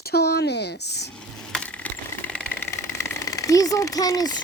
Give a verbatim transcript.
Thomas. Diesel ten is